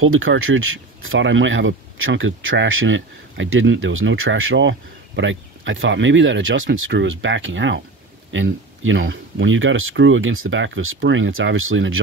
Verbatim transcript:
pulled the cartridge, thought I might have a chunk of trash in it. I didn't. There was no trash at all, but I, I thought maybe that adjustment screw is backing out. And, you know, when you've got a screw against the back of a spring, it's obviously an adjustment